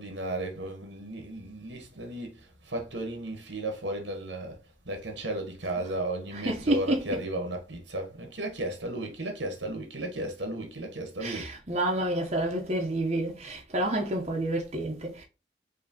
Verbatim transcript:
lista di fattorini in fila fuori dal, dal cancello di casa ogni mezz'ora che arriva una pizza. Chi l'ha chiesta? Lui, chi l'ha chiesta? Lui, chi l'ha chiesta? Lui, chi l'ha chiesta? Lui. Mamma mia, sarebbe terribile, però anche un po' divertente.